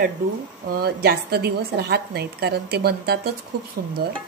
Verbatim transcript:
लड्डू जास्त दिवस राहत नाहीत कारण ते बनतातच खूप सुंदर।